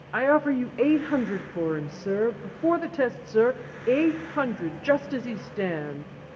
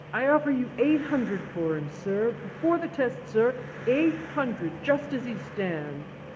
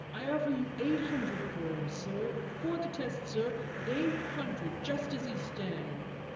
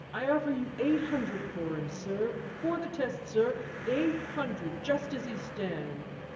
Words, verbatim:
I offer you eight hundred for him, sir. Before the test, sir. Eight hundred, just as he stands.